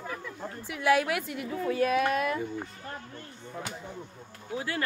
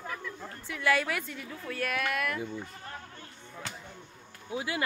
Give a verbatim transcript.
Tu l'as eu, tu dis d'où faut y aller.